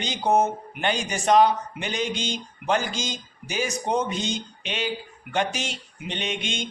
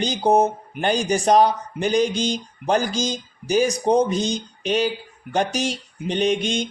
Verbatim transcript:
पीढ़ी को नई दिशा मिलेगी, बल्कि देश को भी एक गति मिलेगी।